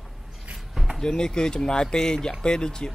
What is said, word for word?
giờ này cứ chấm nái pe dạ pe được chịu